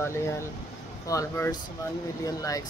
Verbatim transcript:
followers, one million likes